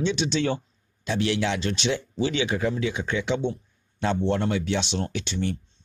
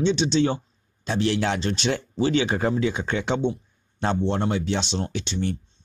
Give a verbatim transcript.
nyetete yo da bia nya adwonkyere we de kakra me de kakra kabom na bo na ma biaso no etumi